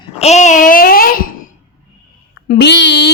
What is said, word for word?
A B